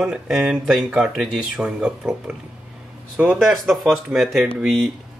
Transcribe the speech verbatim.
and the ink cartridge is showing up properly. So that's the first method we